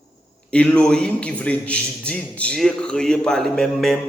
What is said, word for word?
Elohim qui voulait dire Dieu créé par lui-même même